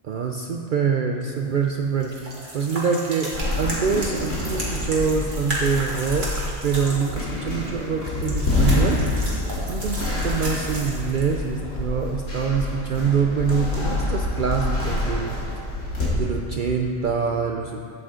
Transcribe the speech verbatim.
Ah, súper, súper, súper. Pues mira que antes, antes escucho bastante rock, pero nunca escuché mucho rock en español. Antes escuché más en inglés, estaba, estaba escuchando, bueno, todas estas clásicas de, del ochenta, de los